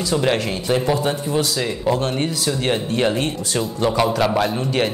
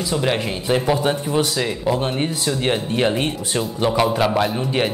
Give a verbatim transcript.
sobre a gente. Então é importante que você organize o seu dia a dia ali, o seu local de trabalho no dia a dia,